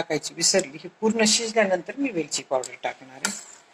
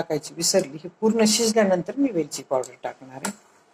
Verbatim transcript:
टाकायची विसरली. हे पूर्ण शिजल्यानंतर मी वेलची पावडर टाकणार आहे.